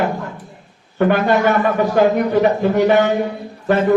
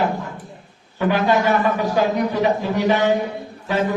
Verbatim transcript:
Sebenarnya Ahmad Beskar ini tidak dinilai jadi